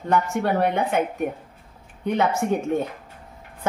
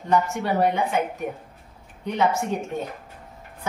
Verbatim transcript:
लापसी बनवायला साहित्य. ही लापसी घेतली आहे.